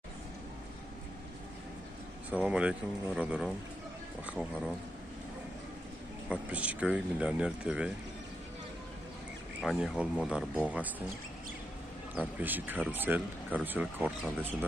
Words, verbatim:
Assalomu alaykum birodarim, akhoharim. Подписчикой Миллионер ТВ. Они холмодар бог ҳастем. Дар пеши карусел, карусел кор карда шуда.